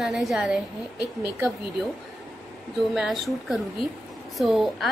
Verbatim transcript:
आने जा रहे हैं एक मेकअप वीडियो जो मैं आज शूट करूँगी। सो so,